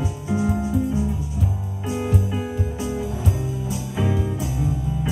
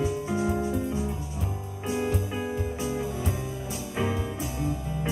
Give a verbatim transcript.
(no speech)